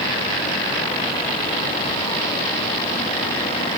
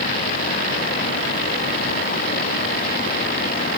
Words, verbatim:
(no speech)